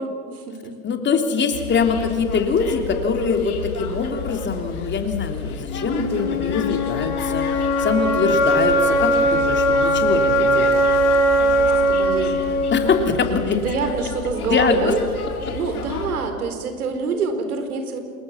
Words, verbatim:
Ну, то есть есть прямо какие-то люди, которые вот таким образом, ну, я не знаю, ну, зачем это им, они развлекаются, самоутверждаются. Как ты думаешь, вот для чего они это делают? Прям Диагноз что-то с головой. диагноз. Ну да, то есть это люди, у которых нет